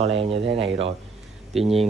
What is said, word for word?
leo như thế này rồi. Tuy nhiên